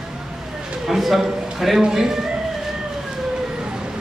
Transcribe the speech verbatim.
हम सब खड़े होंगे